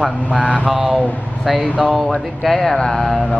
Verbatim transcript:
Phần mà hồ xây tô hay thiết kế là